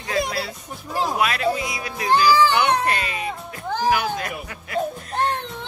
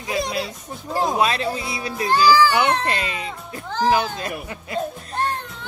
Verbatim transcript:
Goodness. What's wrong? Why did we even do this? Okay. No,